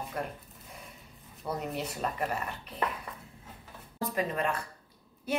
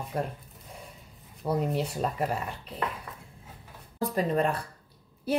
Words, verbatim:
Waar die mees lekker werk het. Ons benodig